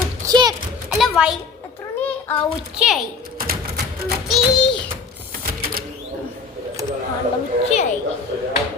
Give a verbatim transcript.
ഉച്ച അല്ല വൈ എത്ര മണി ആ ഉച്ചയായി ഉച്ചയായി